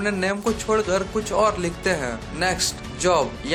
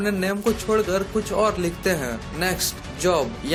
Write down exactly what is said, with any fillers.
Name को छोड़कर कुछ और लिखते हैं। Next, job.